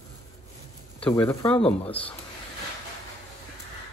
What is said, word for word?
to where the problem was.